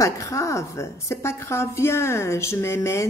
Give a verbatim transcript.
Pas grave, c'est pas grave, viens, je m'emmène